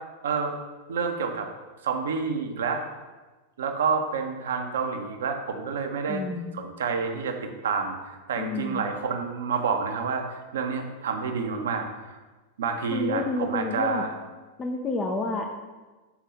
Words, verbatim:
เออเรื่องเกี่ยวกับซอมบี้อีกแล้วแล้วก็เป็นทางเกาหลีอีกแล้วผมก็เลยไม่ได้อืมสนใจที่จะติดตามแต่จอืริงๆหลายคมนมาบอกนะครับว่าเรื่องนี้ทำได้ดีมากๆบางทีอาจทำได้ดีผมอาจจะจริงแล้วแบบมันเสียวอ่ะ